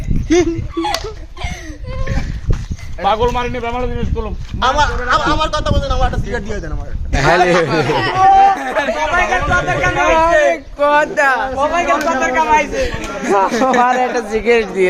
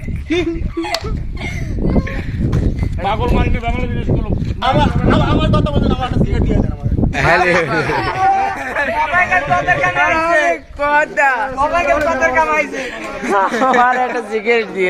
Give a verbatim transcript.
পাগল মারিনি বাংলা জিনিস গুলো আমার আমার কথা বলেন আমার একটা সিগারেট দিয়ে দেন আমার হ্যালো মোবাইল কত কামাইছে কথা মোবাইল কত কামাইছে আমার একটা সিগারেট দিয়ে